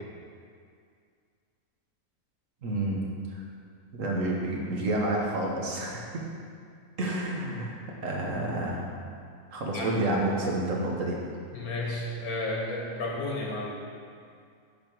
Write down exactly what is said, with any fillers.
ده مش مش جاي معايا خالص. آه خلاص قول لي يا عم، اكسب انت النقطة دي. ماشي، آه الدراجون يا معلم.